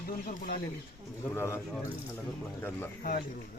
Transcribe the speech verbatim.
दोन घरकुल आलेले.